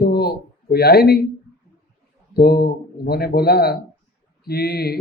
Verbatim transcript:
तो कोई आए नहीं, तो उन्होंने बोला कि